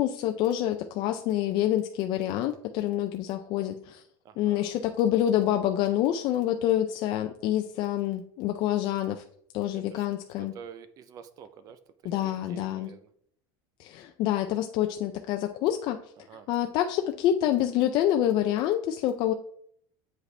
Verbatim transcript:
Хумус тоже это классный веганский вариант, который многим заходит. М, Ага. Еще такое блюдо баба гануш, оно готовится из ам, баклажанов, тоже Это веганское. это из Востока, да, что-то из Да, Индии, да. наверно? Да, это восточная такая закуска. Ага. А также какие-то безглютеновые варианты, если у кого